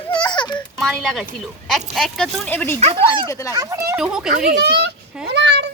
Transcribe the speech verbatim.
মানি লাগাইছিল এক এক কাতুন এবার ইজ্জত মানি কেতে লাগাইছিল তোহো কেউ গেছিল হ্যাঁ